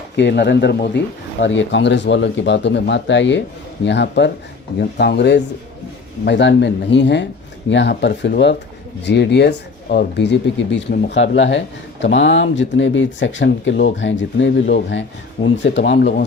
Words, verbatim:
कि नरेंद्र मोदी और ये कांग्रेस वालों की बातों में मत आइए। यहाँ पर कांग्रेस मैदान में नहीं है, यहाँ पर फिलवक्त जेडीएस और बीजेपी के बीच में मुकाबला है। तमाम जितने भी सेक्शन के लोग हैं, जितने भी लोग हैं, उनसे तमाम लोगों